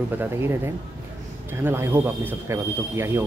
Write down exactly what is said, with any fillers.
बताते ही रहते हैं। चैनल आई होप आपने सब्सक्राइब अभी तो किया ही होगा।